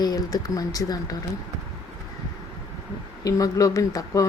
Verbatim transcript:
హెల్త్కి మంచిది అంటారు. హిమోగ్లోబిన్ తక్కువ